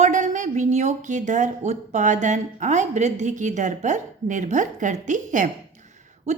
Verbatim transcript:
Model में विनियोग की दर उत्पादन आय वृद्धि की दर पर निर्भर करती है।